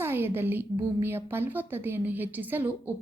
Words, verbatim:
ಬೇಸಾಯದಲ್ಲಿ ಭೂಮಿಯ ಫಲವತ್ತತೆಯನ್ನು ಹೆಚ್ಚಿಸಲು